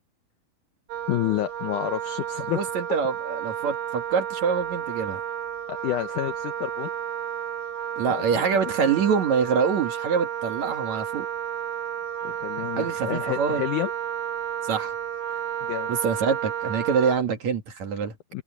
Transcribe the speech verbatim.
لا ما اعرفش بص بصراحة. انت لو لو فك- فكرت شويه ممكن تجيبها. يعني ثاني اكسيد الكربون. لا، هي حاجه بتخليهم ما يغرقوش، حاجه بتطلعهم على فوق. يخليهم حاجه يت... خفيفه ه- خالص. هيليوم. صح. جامد. بص انا ساعدتك، انا كده ليه عندك هنت، خلي بالك.